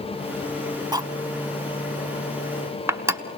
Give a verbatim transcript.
(no speech)